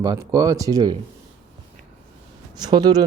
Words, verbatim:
맛과 질을 서두르는